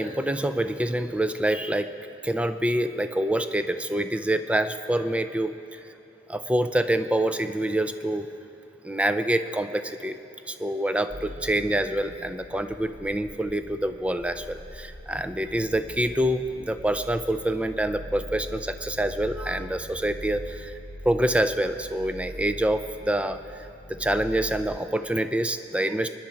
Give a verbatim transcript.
Importance of education in today's life like cannot be like overstated. So it is a transformative uh, force that empowers individuals to navigate complexity, so adapt to change as well, and the contribute meaningfully to the world as well. And it is the key to the personal fulfillment and the professional success as well, and the society progress as well. So in an age of the the challenges and the opportunities, the invest